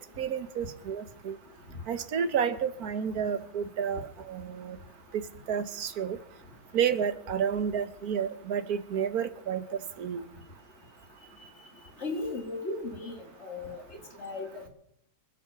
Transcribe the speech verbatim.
Experiences honestly. I still try to find a good uh, uh, pistachio flavor around uh, here, but it never quite the same. I mean, what do you mean? Uh, it's like